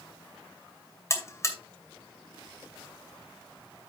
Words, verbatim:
(no speech)